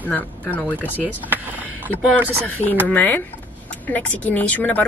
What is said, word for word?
να κάνω εγώ εικασίες. Λοιπόν, σας αφήνουμε να ξεκινήσουμε να πάρουμε